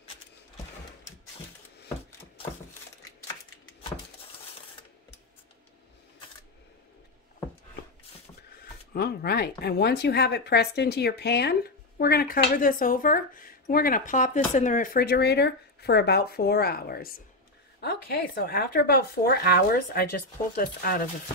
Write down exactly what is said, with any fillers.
All right, and once you have it pressed into your pan, we're going to cover this over. And we're going to pop this in the refrigerator for about four hours. Okay, so after about four hours, I just pulled this out of the